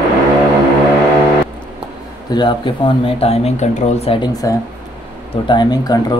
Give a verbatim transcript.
तो जो आपके फ़ोन में टाइमिंग कंट्रोल सेटिंग्स हैं, तो टाइमिंग कंट्रोल